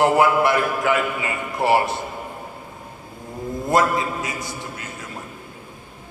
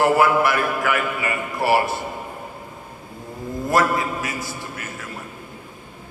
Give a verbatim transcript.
One Barry Geithner calls what it means to be human.